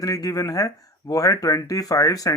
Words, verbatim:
कितनी गिवन है, वो है ट्वेंटी फाइव